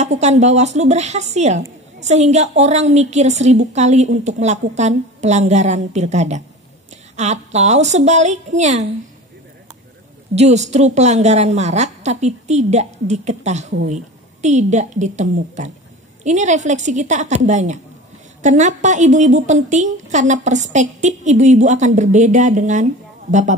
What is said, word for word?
Lakukan Bawaslu berhasil sehingga orang mikir seribu kali untuk melakukan pelanggaran pilkada. Atau sebaliknya, justru pelanggaran marak tapi tidak diketahui, tidak ditemukan. Ini refleksi kita akan banyak. Kenapa ibu-ibu penting? Karena perspektif ibu-ibu akan berbeda dengan bapak-bapak.